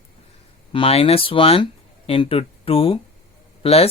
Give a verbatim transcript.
minus one into two plus